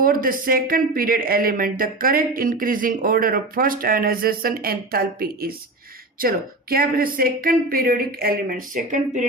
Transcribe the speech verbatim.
For the second period element, the correct increasing order of first ionization enthalpy is. चलो क्या second periodic element second period